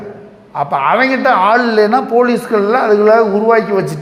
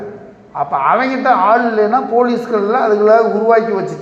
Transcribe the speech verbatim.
அப்போ அவங்ககிட்ட ஆள் இல்லைன்னா போலீஸ்களில் அதுகளாக உருவாக்கி வச்சுட்டு